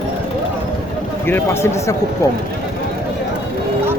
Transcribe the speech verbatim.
গিয়ারের পার্সেন্টেজটা খুব কম।